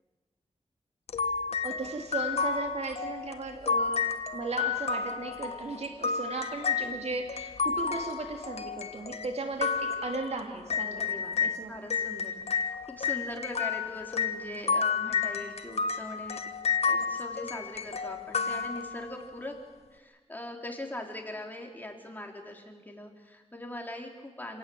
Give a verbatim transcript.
तसं सण साजरा करायचं म्हटल्यावर मला असं वाटत नाही की म्हणजे सण आपण म्हणजे म्हणजे कुटुंबासोबतच साजरी करतो आणि त्याच्यामध्येच एक आनंद आहे साजरा अरे वाह! करायचा असं मला फारच वाटतं. सुंदर. खूप सुंदर प्रकारे तू असं म्हणजे अ, म्हणता येईल की उत्सव आणि उत्सव जे साजरे करतो आपण ते आणि निसर्गपूरक अ, कसे साजरे करावे याचं मार्गदर्शन केलं. म्हणजे मलाही खूप आनंद